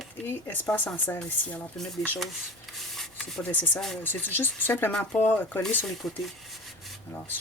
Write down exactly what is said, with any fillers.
et espace en serre ici. Alors, on peut mettre des choses, c'est pas nécessaire. C'est juste tout simplement pas collé sur les côtés. Alors,